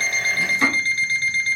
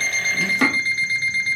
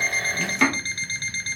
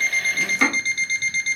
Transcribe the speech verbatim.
(no speech)